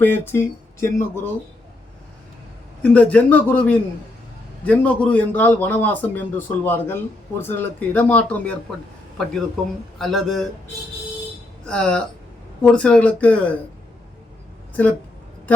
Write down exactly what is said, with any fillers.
பெயர்ச்சி ஜென்மகுரு. இந்த ஜென்மகுருவின் ஜென்மகுரு என்றால் வனவாசம் என்று சொல்வார்கள். ஒரு சிலருக்கு இடமாற்றம் ஏற்பட்டிருக்கும், அல்லது ஒரு சிலர்களுக்கு சில